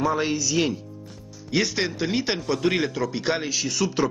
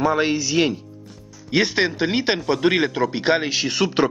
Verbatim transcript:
malaizieni. Este întâlnită în pădurile tropicale și subtropicale